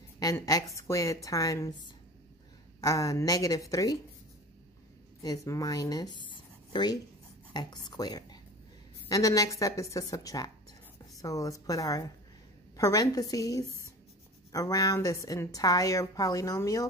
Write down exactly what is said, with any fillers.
And x squared times uh, negative three is minus three x squared. And the next step is to subtract. So let's put our parentheses around this entire polynomial